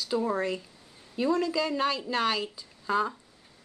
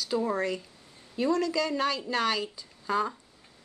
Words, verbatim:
story. You want to go night-night, huh?